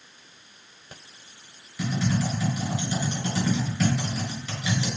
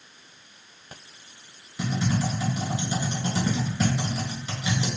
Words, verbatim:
(no speech)